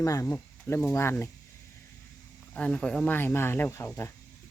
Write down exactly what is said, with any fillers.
มาหมกแล้วเมื่อวานนี่อันคอยเอามาให้มาแล้วเขากะ